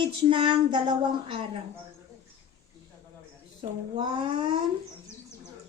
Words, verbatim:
ng dalawang araw. So, one,